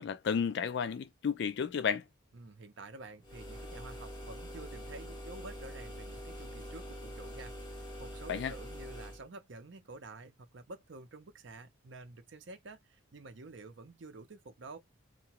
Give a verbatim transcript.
Là từng trải qua những cái chu kỳ trước chưa bạn? Ừm, hiện tại đó bạn, thì những cái nhà khoa học vẫn chưa tìm thấy những dấu vết rõ ràng về những cái chu kỳ trước của vũ trụ nha. Một số Vậy ý hả? tưởng như là sóng hấp dẫn hay cổ đại hoặc là bất thường trong bức xạ nên được xem xét đó, nhưng mà dữ liệu vẫn chưa đủ thuyết phục đâu.